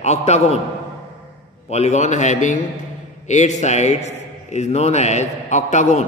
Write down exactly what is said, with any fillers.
Octagon. Polygon having eight sides is known as octagon.